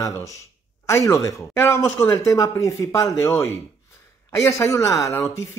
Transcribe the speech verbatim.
Ahí lo dejo. Y ahora vamos con el tema principal de hoy. Ayer salió la, la noticia